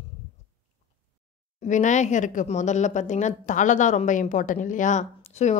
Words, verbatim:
விநாயகருக்கு முதல்ல பார்த்திங்கன்னா தலை தான் ரொம்ப இம்பார்ட்டன்ட் இல்லையா? ஸோ